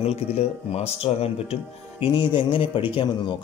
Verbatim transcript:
നിങ്ങൾക്കിതിൽ master ആകാൻ പറ്റും. ഇനി ഇതെങ്ങനെ പഠിക്കാമെന്ന് നോക്കാം.